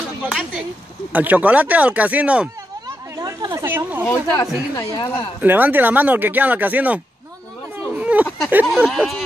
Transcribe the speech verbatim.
¿Chocolate? ¿Al chocolate o al casino? Ahorita la siguen allá. Levante la mano el que quiera al casino. No, no, no.